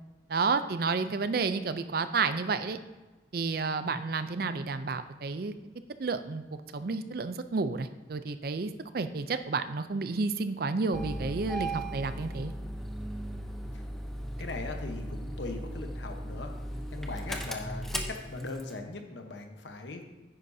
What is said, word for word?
Đó, thì nói đến cái vấn đề như kiểu bị quá tải như vậy đấy, thì, ờ, bạn làm thế nào để đảm bảo được cái cái chất lượng cuộc sống đi, chất lượng giấc ngủ này, rồi thì cái sức khỏe thể chất của bạn nó không bị hy sinh quá nhiều vì cái lịch học dày đặc như thế? Cái này á thì cũng tùy vào cái lịch học nữa, căn bản á là cái cách mà đơn giản nhất là bạn phải